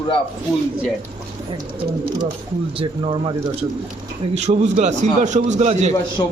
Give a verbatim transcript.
পুরা full jade, একদম পুরা ফুল জেড নরমালি দর্শক। সবুজ গলা, সিলভার সবুজ গলা জেড।